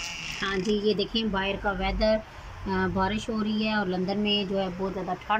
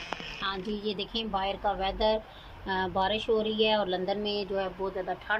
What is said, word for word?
हाँ जी, ये देखें बाहर का वेदर, बारिश हो रही है और लंदन में जो है बहुत ज़्यादा ठंड